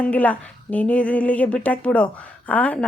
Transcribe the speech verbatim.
ಹಂಗಿಲ್ಲ, ನೀನು ಇದು ಇಲ್ಲಿಗೆ ಬಿಟ್ಟಾಕ್ಬಿಡು. ಹಾಂ